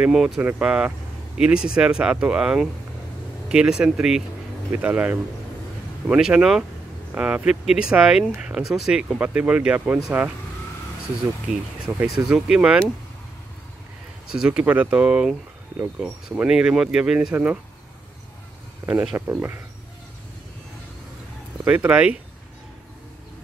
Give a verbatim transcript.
remote. So nagpa-ili si sir sa ato ang keyless entry with alarm. Muna siya no, uh, flip key design, ang susi compatible gyapon sa Suzuki. So kay Suzuki man, Suzuki pa datong logo. So muna yung remote gabil ni sir no. Ano siya porma. Ito i-try.